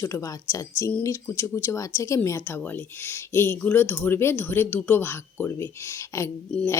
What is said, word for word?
ছোটো বাচ্চা, চিংড়ির কুচো কুচো বাচ্চাকে ম্যাথা বলে। এইগুলো ধরবে, ধরে দুটো ভাগ করবে, এক